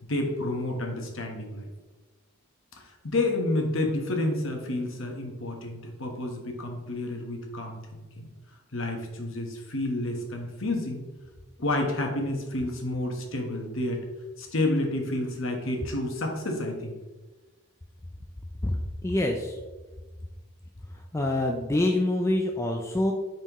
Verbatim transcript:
They promote understanding life. They, the difference uh, feels uh, important. Purpose become clearer with calm thinking. Life chooses feel less confusing. Quiet happiness feels more stable. That stability feels like a true success, I think. Yes, uh, these movies also